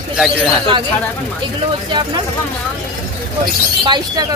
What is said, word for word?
এগুলো হচ্ছে আপনার বাইশ টাকা